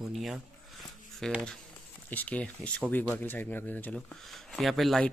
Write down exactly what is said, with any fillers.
होनिया। फिर इसके इसको भी एक बार के साइड में रख देते हैं। चलो फिर यहाँ पे लाइट